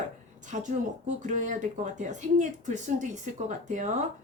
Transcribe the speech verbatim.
자주 먹고 그래야 될 것 같아요. 생리 불순도 있을 것 같아요.